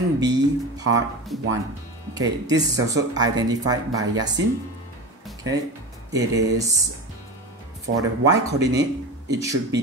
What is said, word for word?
B part one. Okay, this is also identified by Yasin. Okay, it is for the y coordinate, it should be